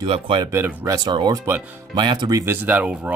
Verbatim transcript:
do have quite a bit of Red Star orbs, but might have to revisit that overall.